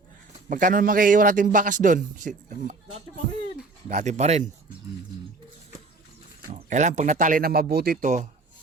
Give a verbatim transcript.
Magkano naman kayo iwan natin bakas doon? Dati pa rin. Dati pa rin. Mm-hmm. Kailan pag natali na mabuti to,